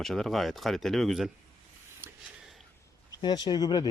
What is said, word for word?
Maçalar gayet kaliteli ve güzel. Her şey gübre değil.